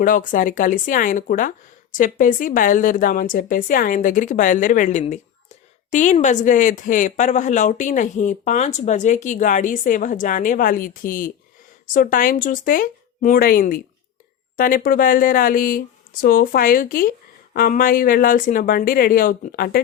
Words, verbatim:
కూడా ఒకసారి కలిసి ఆయన కూడా చెప్పేసి బయలుదేరదామని చెప్పేసి ఆయన దగ్గరికి బయలుదేరి వెళ్ళింది. तीन बज गए थे पर वह लौटी नहीं. पाँच बजे की गाड़ी से वह जाने वाली थी. సో టైం చూస్తే మూడయింది. తను ఎప్పుడు బయలుదేరాలి? సో ఫైవ్కి ఆ అమ్మాయి వెళ్ళాల్సిన బండి రెడీ అవుతుంది, అంటే